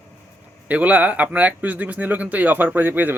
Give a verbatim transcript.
এগুলা আপনারা এক পিস দুই পিস নিলেও কিন্তু এই অফার প্রাইজে পেয়ে যাবেন।